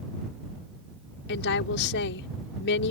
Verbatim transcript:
And I will say, many